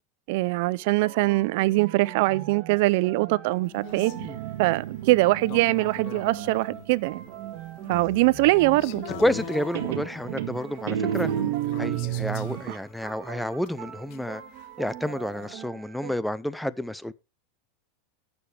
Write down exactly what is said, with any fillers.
آآ علشان مثلًا عايزين فراخ أو عايزين كذا للقطط أو مش عارفة إيه، فكده واحد يعمل، واحد يقشّر، واحد كده يعني، فهو دي مسؤولية برضه. بس كويس أنتِ جايبة لهم موضوع الحيوانات ده برضه، ما على فكرة هي هيعو يعني هيعو هيعوّدهم إن هم يعتمدوا على نَفْسهم، وإن هم يبقى عندهم حد مسؤول